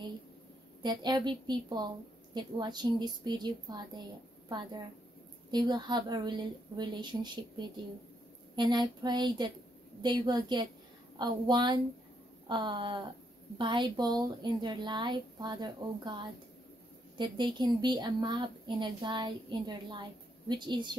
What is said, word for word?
that every people that watching this video, Father, Father, they will have a real relationship with you. And I pray that they will get uh, one uh, Bible in their life, Father, oh God, that they can be a map and a guide in their life, which is